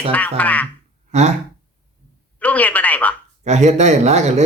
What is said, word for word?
สร้างปลาฮะลุงเฮ็ดบ่ได้บ่ก็เฮ็ดได้ล่ะก็เลย